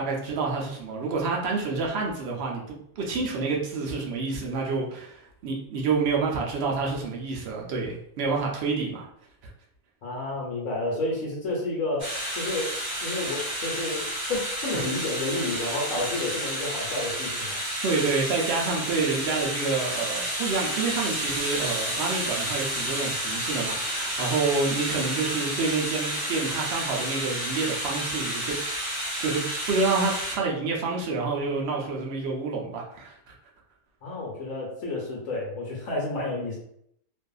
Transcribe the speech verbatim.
概知道它是什么。如果它单纯是汉字的话，你不不清楚那个字是什么意思，那就你你就没有办法知道它是什么意思了，对，没有办法推理嘛。啊，明白了。所以其实这是一个，就是因为我就是这这么理解的日语，然后导致有这么一个好笑的事情。对对，再加上对人家的这个呃不一样，因为他们其实呃拉面馆它有挺多种形式的嘛，然后你可能就是对那间店它刚好的那个营业的方式，就就是不知道它它的营业方式，然后就闹出了这么一个乌龙吧。啊，我觉得这个是对，我觉得还是蛮有意思。